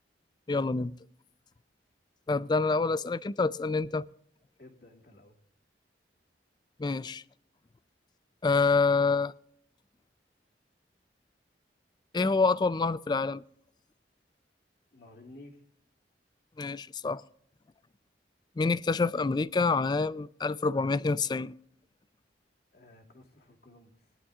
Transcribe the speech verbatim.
يلا نبدأ. أبدأ أنا الأول أسألك أنت وتسألني أنت. ابدأ انت الأول. ماشي. آه... إيه هو أطول نهر في العالم؟ نهر النيل. ماشي صح. مين اكتشف أمريكا عام ألف وأربعمائة واثنين وتسعين؟ آه كريستوفر كولومبوس.